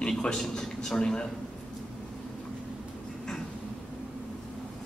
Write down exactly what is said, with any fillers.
Any questions concerning that?